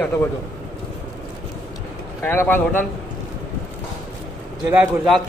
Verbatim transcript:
Khairabad hotel जिला गुजरात